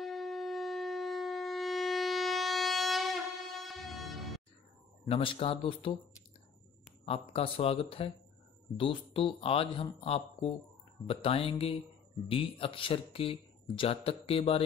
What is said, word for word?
नमस्कार दोस्तों, आपका स्वागत है। दोस्तों आज हम आपको बताएंगे डी अक्षर के जातक के बारे